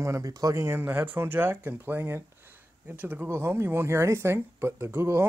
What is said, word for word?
I'm going to be plugging in the headphone jack and playing it into the Google Home. You won't hear anything, but the Google Home